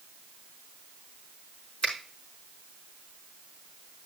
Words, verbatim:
(no speech)